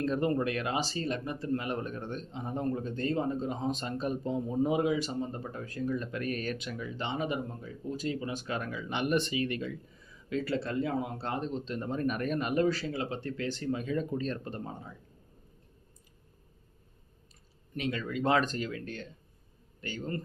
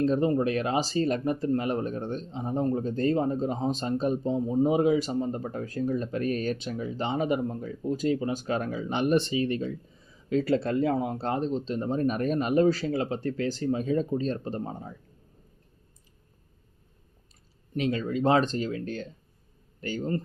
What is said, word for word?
ங்கிறது உங்களுடைய ராசி லக்னத்தின் மேலே விழுகிறது. அதனால் உங்களுக்கு தெய்வ அனுகிரகம், சங்கல்பம், முன்னோர்கள் சம்பந்தப்பட்ட விஷயங்களில் பெரிய ஏற்றங்கள், தான தர்மங்கள், பூஜை புனஸ்காரங்கள், நல்ல செய்திகள், வீட்டில் கல்யாணம், காது குத்து, இந்த மாதிரி நிறைய நல்ல விஷயங்களை பற்றி பேசி மகிழக்கூடிய அற்புதமான நாள். நீங்கள் வழிபாடு செய்ய வேண்டிய தெய்வம்